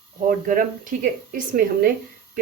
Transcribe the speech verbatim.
Hot गरम, ठीक है। इसमें हमने